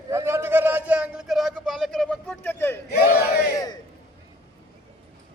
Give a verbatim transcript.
ಕರ್ನಾಟಕ ರಾಜ್ಯ ಅಂಗಲಿಕ ರಾಗ ಬಾಲಕರ ಒಕ್ಕೂಟಕ್ಕೆ